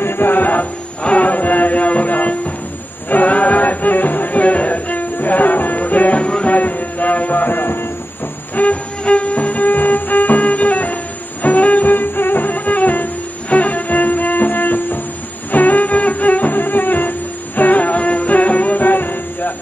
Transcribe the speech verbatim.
(no speech)